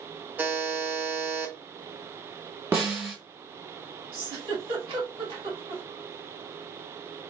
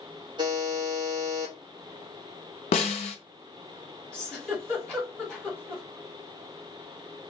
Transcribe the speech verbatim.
(no speech)